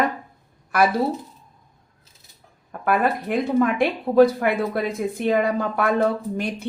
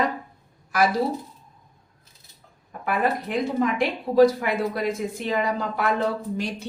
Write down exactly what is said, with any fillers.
આદુ, પાલક હેલ્થ માટે ખૂબ જ ફાયદો કરે છે. શિયાળામાં પાલક, મેથી